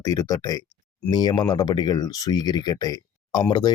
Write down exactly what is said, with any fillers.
തിരുത്തട്ടെ, നിയമ നടപടികൾ സ്വീകരിക്കട്ടെ. അമൃത